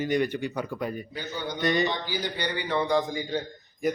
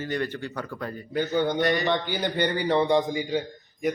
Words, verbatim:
ਦੇ ਵਿੱਚ ਕੋਈ ਫਰਕ ਪੈ ਜੇ। ਬਿਲਕੁਲ। ਬਾਕੀ ਇਹਨੇ ਫਿਰ ਵੀ ਨੌ ਦਸ ਲੀਟਰ